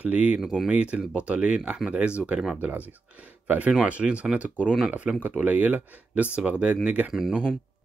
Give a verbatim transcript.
لنجومية البطلين أحمد عز وكريم عبد العزيز. في ألفين وعشرين سنة الكورونا الأفلام كانت قليلة، لسه بغداد نجح منهم